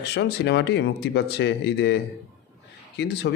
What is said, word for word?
action সিনেমাটি মুক্তি পাচ্ছে ঈদে, কিন্তু ছবি